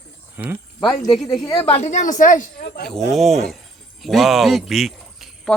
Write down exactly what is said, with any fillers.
ভাই দেখি দেখি এই বালতি জানো শেষ ও ওয়াও বিগ